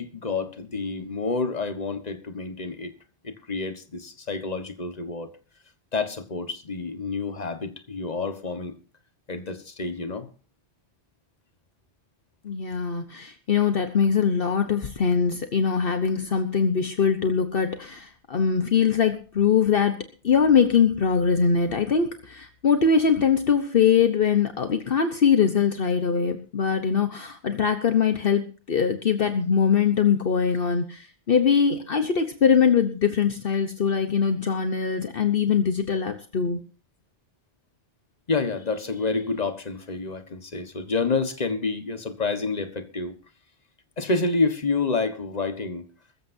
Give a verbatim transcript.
got, the more I wanted to maintain it. It creates this psychological reward that supports the new habit you are forming at that stage, you know. Yeah, you know, that makes a lot of sense. You know, having something visual to look at um, feels like proof that you're making progress in it. I think motivation tends to fade when uh, we can't see results right away, but you know, a tracker might help uh, keep that momentum going on. Maybe I should experiment with different styles too, like, you know, journals and even digital apps too. Yeah, yeah, that's a very good option for you, I can say. So journals can be uh, surprisingly effective, especially if you like writing.